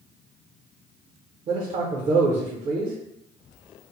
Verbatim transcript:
Let us talk of those, if you please.